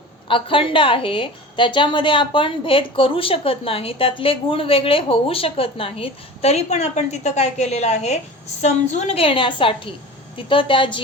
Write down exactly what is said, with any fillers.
अखंड आहे, त्याच्यामध्ये आपण भेद करू शकत नाही, त्यातले गुण वेगळे होऊ शकत नाहीत, तरी पण आपण तिथं काय केलेलं आहे, समजून घेण्यासाठी तिथं त्या